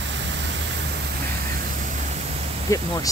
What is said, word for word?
Get more